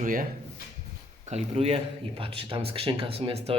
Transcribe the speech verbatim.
kalibruję i patrzę, tam skrzynka w sumie stoi.